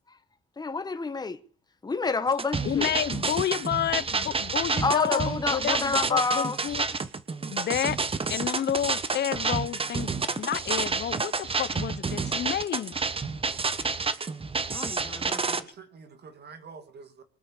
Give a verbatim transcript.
Damn, what did we make? We made a whole bunch of we shit. We made booyah bun, booyah oh, the booyah balls. That and them little egg roll things. Not egg roll. What the fuck was it that you made? I don't even know. You tricked me into cooking. I ain't going for this.